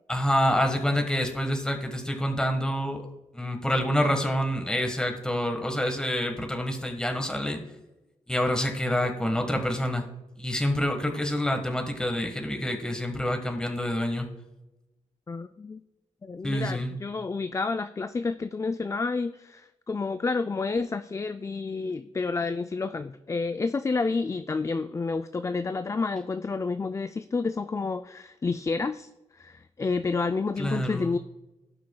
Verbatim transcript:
Ajá, haz de cuenta que después de esta que te estoy contando, mm, por alguna razón ese actor, o sea, ese protagonista ya no sale y ahora se queda con otra persona. Y siempre, creo que esa es la temática de Herbie, que, que siempre va cambiando de dueño. Ah, Sí, sí. Mira, yo ubicaba las clásicas que tú mencionabas y como, claro, como esa, Herbie, pero la de Lindsay Lohan. Eh, esa sí la vi y también me gustó caleta la trama. Encuentro lo mismo que decís tú, que son como ligeras, eh, pero al mismo tiempo Claro. entretenidas.